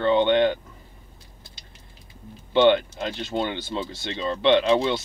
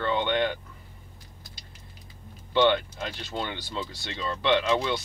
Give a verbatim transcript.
all that. But I just wanted to smoke a cigar. But I will